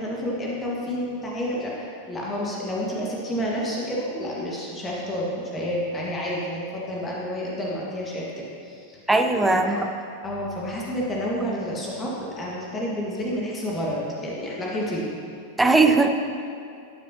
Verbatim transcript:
هنخرج إمتى وفين، تعالوا ت لأ هو مش لو أنتِ مسكتيه مع نفسه كده، لأ مش مش هيختار، مش هيبقى هي عادي، هيفضّل بقى إن هو يفضل مقضّيها شات كده. أيوه. ف آه، فباحس إن تنوُّع الصحاب بقى مختلف بالنسبة لي من حيث الغرض، يعني إحنا رايحين فين؟ أيوه.